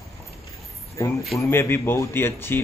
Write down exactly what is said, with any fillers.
उन उनमें भी बहुत ही अच्छी